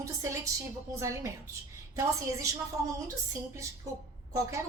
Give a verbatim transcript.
muito seletivo com os alimentos. Então, assim, existe uma forma muito simples que qualquer